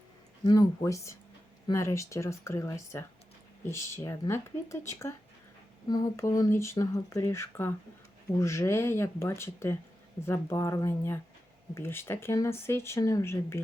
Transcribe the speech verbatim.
Ну ось, нарешті розкрилася іще одна квіточка мого полуничного пиріжка. Уже, як бачите, забарвлення більш таке насичене, вже більш